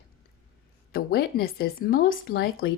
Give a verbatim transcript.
The witness is most likely